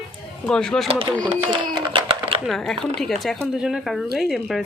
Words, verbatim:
গস গস মতন করছে না। এখন ঠিক আছে, এখন দুজনের কারোর গায়ে টেম্পারেচার